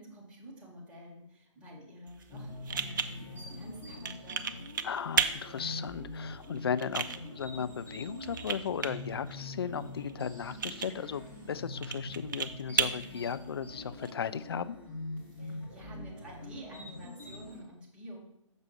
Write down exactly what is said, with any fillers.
Computermodellen, weil ihre Knochen Resonanzkarte. Ah, interessant. Und werden dann auch, sagen wir mal, Bewegungsabläufe oder Jagdszenen auch digital nachgestellt, also besser zu verstehen, wie auch Dinosaurier gejagt oder sich auch verteidigt haben? Ja, mit drei D-Animationen und Bio